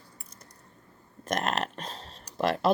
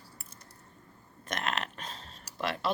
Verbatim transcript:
that. But I'll